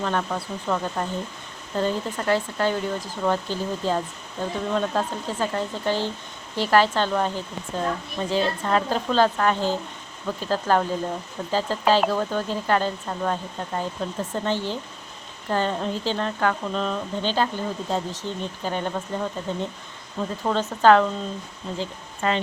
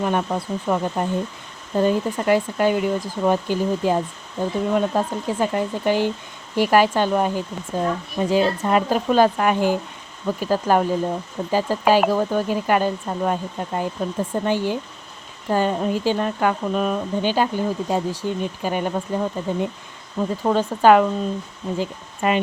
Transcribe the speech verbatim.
मनापासून स्वागत आहे। तर इथं सकाळी सकाळी व्हिडिओची सुरुवात केली होती आज। तर तुम्ही म्हणत असाल की सकाळी सकाळी हे काय चालू आहे तुमचं, म्हणजे झाड तर फुलाचं आहे बकेटात लावलेलं, पण त्याच्यात काय गवत वगैरे काढायला चालू आहे का काय? पण तसं नाही आहे का। इथे ना काकून धने टाकले होते, त्या दिवशी नीट करायला बसल्या होत्या धने, मग ते थोडंसं चाळून म्हणजे चाळणी